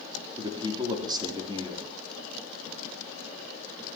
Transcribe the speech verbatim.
to the people of the state of New York.